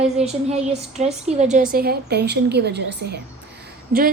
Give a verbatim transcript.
है ये स्ट्रेस की वजह से है, टेंशन की वजह से है। जो